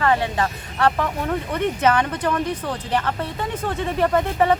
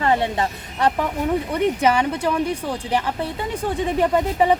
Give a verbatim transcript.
ਖਾ ਲੈਂਦਾ। ਆਪਾਂ ਉਹਨੂੰ ਉਹਦੀ ਜਾਨ ਬਚਾਉਣ ਦੀ ਸੋਚਦੇ ਹਾਂ, ਆਪਾਂ ਇਹ ਤਾਂ ਨਹੀਂ ਸੋਚਦੇ ਵੀ ਆਪਾਂ ਇਹਦੇ ਪਹਿਲਾਂ